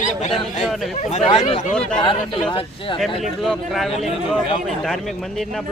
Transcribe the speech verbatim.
બધા મિત્રો અને વિપુલભાઈ જોરદાર ફેમિલી બ્લોગ, ટ્રાવેલિંગ બ્લોગ, ધાર્મિક મંદિરના